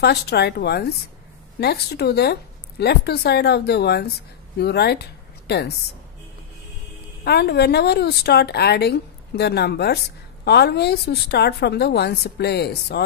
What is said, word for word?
first write ones. Next, to the left side of the ones, you write tens. And whenever you start adding the numbers, always you start from the ones place.